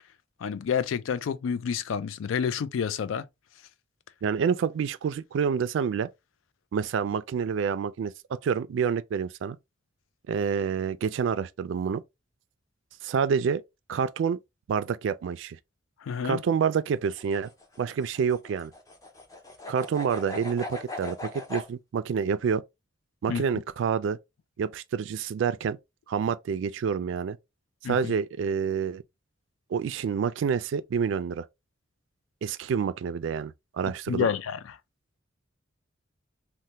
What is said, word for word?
Hani gerçekten çok büyük risk almışsındır. Hele şu piyasada. Yani en ufak bir iş kur- kuruyorum desem bile, mesela makineli veya makinesiz, atıyorum bir örnek vereyim sana. Ee, geçen araştırdım bunu. Sadece karton bardak yapma işi. Hı hı. Karton bardak yapıyorsun ya. Başka bir şey yok yani. Karton bardağı ellili paketlerde paketliyorsun. Makine yapıyor. Hı Makinenin kağıdı, yapıştırıcısı derken ham maddeye geçiyorum yani. hı. Hı. Sadece ee, o işin makinesi bir milyon lira. Eski bir makine bir de yani. Araştırdım. Güzel yani.